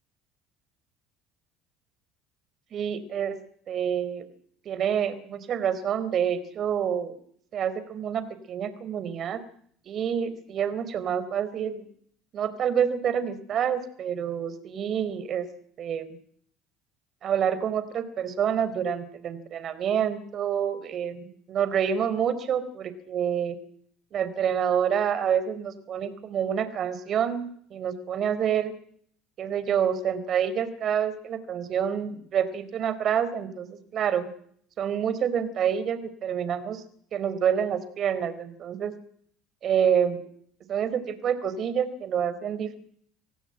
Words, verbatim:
Sí, este, tiene mucha razón. De hecho, se hace como una pequeña comunidad y sí es mucho más fácil, no tal vez hacer amistades, pero sí, este, hablar con otras personas durante el entrenamiento. Eh, nos reímos mucho porque la entrenadora a veces nos pone como una canción y nos pone a hacer, qué sé yo, sentadillas cada vez que la canción repite una frase. Entonces, claro, son muchas sentadillas y terminamos que nos duelen las piernas. Entonces, eh, son ese tipo de cosillas que lo hacen difícil